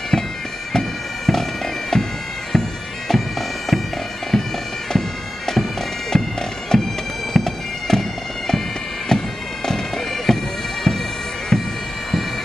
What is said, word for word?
(no speech)